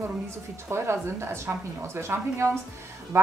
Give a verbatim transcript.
warum die so viel teurer sind als Champignons. Weil Champignons